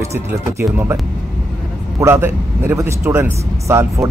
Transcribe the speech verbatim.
സിറ്റിയിൽ എത്തിച്ചേരുന്നുണ്ട്. കൂടാതെ നിരവധി സ്റ്റുഡൻസ് സാൽഫോർഡ്